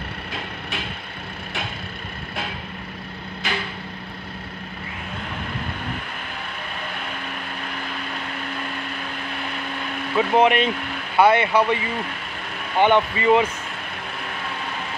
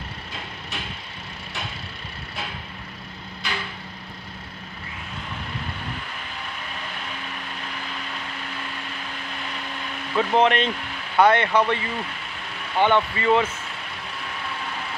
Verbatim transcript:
Good morning. Hi, how are you, all of viewers?